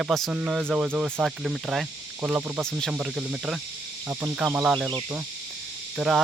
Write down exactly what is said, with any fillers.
पासून जवळजवळ सहा किलोमीटर आहे. कोल्हापूरपासून शंभर किलोमीटर आपण कामाला आलेलो होतो. तर